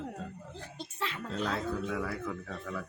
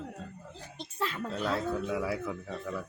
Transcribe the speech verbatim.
หลายๆคนหลายๆคนครับกำลัง